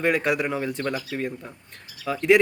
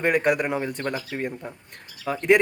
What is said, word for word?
ವೇಳೆ ಕರೆದ್ರೆ ನಾವು ಎಲಿಜಿಬಲ್ ಆಗ್ತೀವಿ ಅಂತ. ಇದೇ